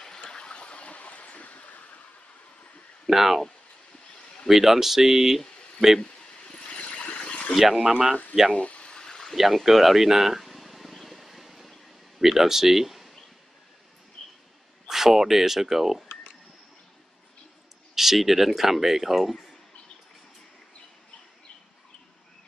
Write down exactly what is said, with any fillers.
Now, we don't see baby, young mama, young, young girl arena. We don't see. Four days ago, she didn't come back home.